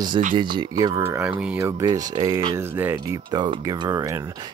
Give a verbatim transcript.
is the digit giver. I mean, your bitch A is that deep throat giver, and